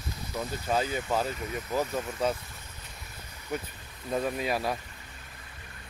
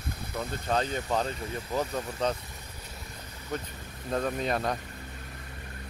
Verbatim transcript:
धुंध छाई है, बारिश हुई है बहुत ज़बरदस्त, कुछ नज़र नहीं आना।